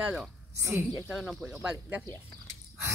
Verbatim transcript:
Sí. No, esto no puedo. Vale, gracias.